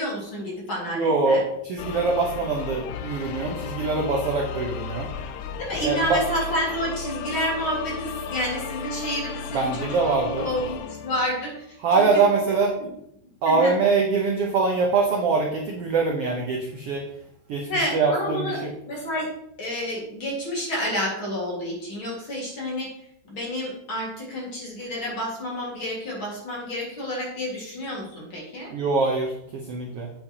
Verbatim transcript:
Görüyor musun gidip anneannende? Yok, çizgilere basmadan da yürümüyorum, çizgilere basarak da yürümüyorum. Değil mi? İlla yani, mesela sen o çizgiler muhabbeti, yani sizin şehrinizde bence de vardı. vardı. Hala çünkü... da mesela A V M'ye girince falan yaparsam o hareketi gülerim yani geçmişe, geçmişte He, yaptığım bir şey. Mesela e, geçmişle alakalı olduğu için, yoksa işte hani benim artık hani çizgilere basmamam gerekiyor, basmam gerekiyor olarak diye düşünüyor musun peki? Yok, hayır, kesinlikle.